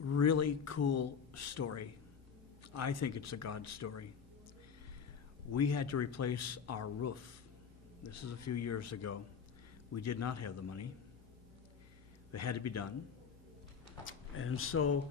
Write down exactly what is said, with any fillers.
really cool story. I think it's a God story. We had to replace our roof. This is a few years ago. We did not have the money. It had to be done. And so